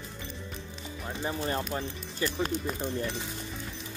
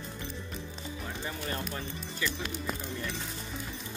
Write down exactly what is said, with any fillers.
वाढल्यामुळे आपण शेकोटी पेटवली आहे.